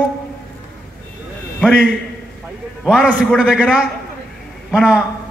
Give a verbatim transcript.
మరి వారసిగూడ దగ్గర మన